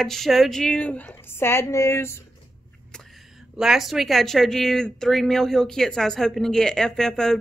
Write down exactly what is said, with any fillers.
I showed you sad news. Last week I showed you three Mill Hill kits. I was hoping to get F F O